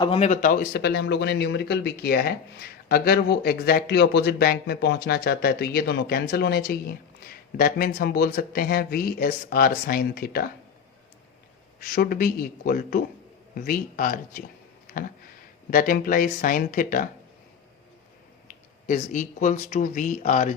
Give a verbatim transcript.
अब हमें बताओ, इससे पहले हम लोगों ने न्यूमेरिकल भी किया है, अगर वो एग्जैक्टली ऑपोजिट बैंक में पहुंचना चाहता है तो ये दोनों कैंसिल होने चाहिए। दैट मीन्स हम बोल सकते हैं V S R sine theta should be equal to we R G, है ना। That implies sine theta is equals to we are